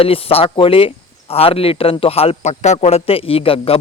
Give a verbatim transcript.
ಸಾಕೊಳ್ಳಿ, ಆರು ಲೀಟ್ರ್ ಅಂತೂ ಹಾಲು ಪಕ್ಕ ಕೊಡುತ್ತೆ. ಈಗ ಗಬ್